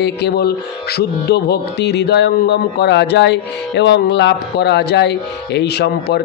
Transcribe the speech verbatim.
কেবল শুদ্ধ ভক্তি হৃদয়ঙ্গম করা যায় এবং লাভ করা যায় এই সম্পর্কে